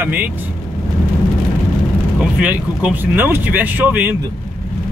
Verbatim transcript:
Como se, como se não estivesse chovendo.